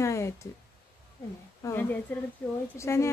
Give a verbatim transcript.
ശനിയാഴ്ച ഞാൻ ചേച്ചിയുടെ അടുത്ത് ചോദിച്ചിട്ട്